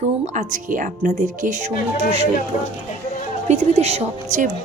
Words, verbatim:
একদম আজকে আপনাদেরকে সমুদ্র সৈকত, পৃথিবীতে সবচেয়ে